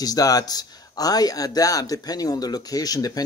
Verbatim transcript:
is that I adapt depending on the location, depending